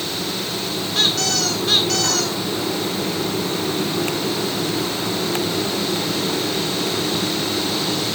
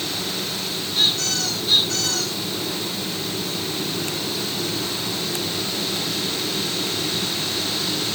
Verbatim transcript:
(no speech)